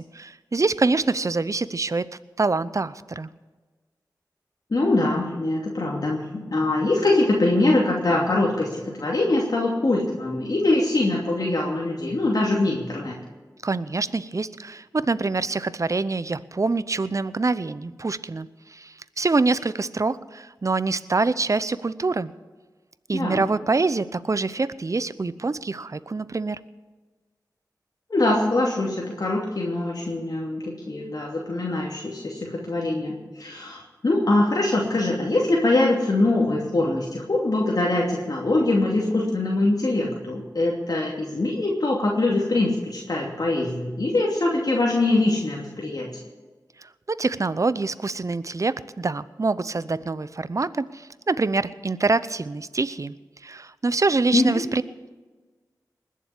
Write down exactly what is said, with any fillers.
Здесь, конечно, все зависит еще и от таланта автора. Ну да, это правда. А есть какие-то примеры, когда короткое стихотворение стало культовым или сильно повлияло на людей, ну, даже вне интернета? Конечно, есть. Вот, например, стихотворение «Я помню чудное мгновение» Пушкина. Всего несколько строк, но они стали частью культуры. И в Да. мировой поэзии такой же эффект есть у японских хайку, например. Ну да, соглашусь, это короткие, но очень э, такие, да, запоминающиеся стихотворения. Ну, а хорошо, скажи, а если появятся новые формы стихов благодаря технологиям или искусственному интеллекту, это изменит то, как люди в принципе читают поэзию? Или все-таки важнее личное восприятие? Но технологии, искусственный интеллект, да, могут создать новые форматы, например, интерактивные стихи. Но все же личное Мгм. восприятие